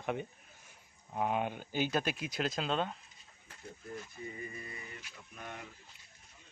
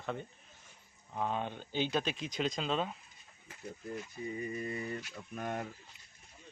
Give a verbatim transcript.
খাবে। আর এইটাতে কি ছেড়েছেন দাদা? এটাতে আছে আপনার